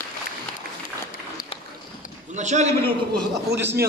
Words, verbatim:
Вначале были аплодисменты.